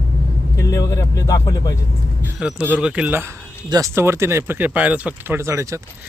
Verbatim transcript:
किल्ले वगैरे आपले दाखवले पाहिजेत. रत्नदुर्ग किल्ला जास्त वरती नाही, फक्त पायऱ्याच फक्त थोड्या चढायच्यात.